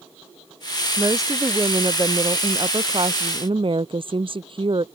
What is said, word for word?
Most of the women of the middle and upper classes in America seem secure